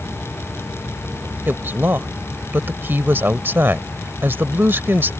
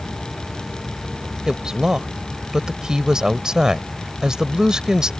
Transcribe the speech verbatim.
It was locked, but the key was outside. As the Blueskins